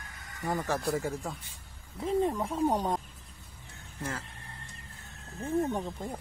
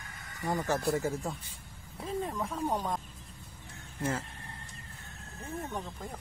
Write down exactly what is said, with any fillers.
Ano ka ato ka dito? Dili masama ma. Nya. Dili magapayo.